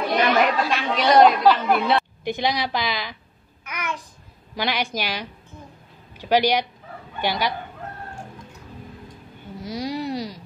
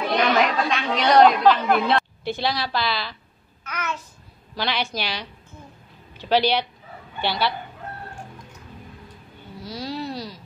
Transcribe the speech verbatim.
Namanya tenang gitu, tenang dino. Disilang apa? Es. Mana esnya? Coba lihat, diangkat. Hmm.